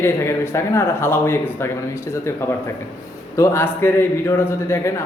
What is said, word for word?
এটাই থাকে, বেশি থাকে না, আর হালাওয়া কিছু থাকে, মানে মিষ্টি জাতীয় খাবার থাকে। তো আজকের এই ভিডিওটা যদি দেখেন